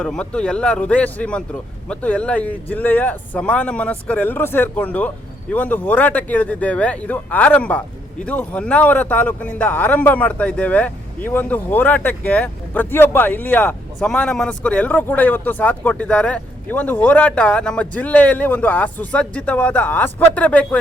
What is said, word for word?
ಮತ್ತು ಎಲ್ಲ ಹೃದಯ ಶ್ರೀಮಂತರು ಮತ್ತು ಎಲ್ಲ ಈ ಜಿಲ್ಲೆಯ ಸಮಾನ ಮನಸ್ಕರೆಲ್ಲರೂ ಸೇರಿಕೊಂಡು ಈ ಒಂದು ಹೋರಾಟಕ್ಕೆ ಇಳಿದಿದ್ದೇವೆ. ಇದು ಆರಂಭ, ಇದು ಹೊನ್ನಾವರ ತಾಲೂಕಿನಿಂದ ಆರಂಭ ಮಾಡ್ತಾ ಇದ್ದೇವೆ. ಈ ಒಂದು ಹೋರಾಟಕ್ಕೆ ಪ್ರತಿಯೊಬ್ಬ ಇಲ್ಲಿಯ ಸಮಾನ ಮನಸ್ಕರು ಎಲ್ಲರೂ ಕೂಡ ಇವತ್ತು ಸಾಥ್ ಕೊಟ್ಟಿದ್ದಾರೆ. ಈ ಒಂದು ಹೋರಾಟ ನಮ್ಮ ಜಿಲ್ಲೆಯಲ್ಲಿ ಒಂದು ಸುಸಜ್ಜಿತವಾದ ಆಸ್ಪತ್ರೆ ಬೇಕು